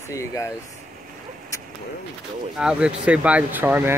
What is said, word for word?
See you guys. Where are we going? Uh, we have to say bye to Charmander.